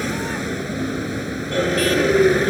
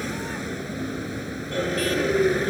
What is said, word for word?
(no speech)